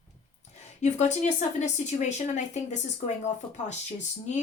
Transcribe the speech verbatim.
You've gotten yourself in a situation, and I think this is going off for pastures new.